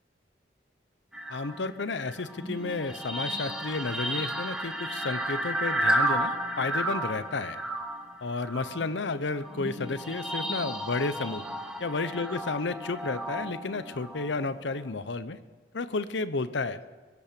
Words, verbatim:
आमतौर पर ना ऐसी स्थिति में समाजशास्त्रीय नज़रिए से ना कि कुछ संकेतों पर ध्यान देना फायदेमंद रहता है। और मसलन ना अगर कोई सदस्य सिर्फ ना बड़े समूह या वरिष्ठ लोगों के सामने चुप रहता है लेकिन ना छोटे या अनौपचारिक माहौल में थोड़ा खुल के बोलता है,